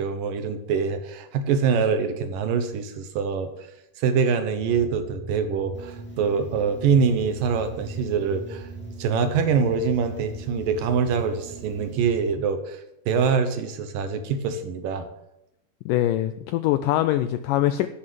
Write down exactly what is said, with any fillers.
뭐 이런 때 학교 생활을 이렇게 나눌 수 있어서 세대 간의 이해도 더 되고 또 어, 비님이 살아왔던 시절을 정확하게는 모르지만 대충 이렇게 감을 잡을 수 있는 기회로 대화할 수 있어서 아주 기뻤습니다. 네, 저도 다음에는 이제 다음에 식